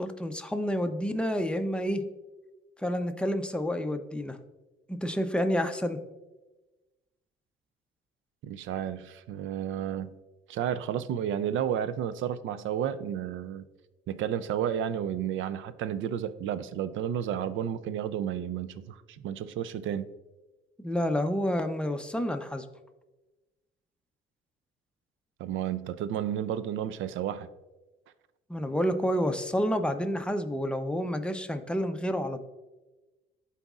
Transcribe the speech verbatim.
قلت من صحابنا يودينا يا اما ايه، فعلا نكلم سواق يودينا. انت شايف يعني احسن؟ مش عارف آه، مش عارف خلاص، م- يعني لو عرفنا نتصرف مع سواق ن- نكلم سواق يعني، وإن يعني حتى نديله زي، لا بس لو ادينا له زي عربون ممكن ياخده، ما, ي... ما نشوفش ما نشوفش وشه تاني. لا لا، هو ما يوصلنا نحاسبه. طب ما انت تضمن ان برضه ان هو مش هيسوحك؟ ما انا بقول لك هو يوصلنا وبعدين نحاسبه، ولو هو ما جاش هنكلم غيره على طول.